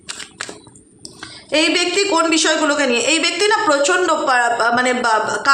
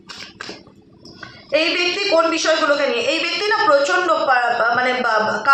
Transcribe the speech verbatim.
এই ব্যক্তি কোন বিষয়গুলোকে নিয়ে, এই ব্যক্তি না প্রচণ্ড মানে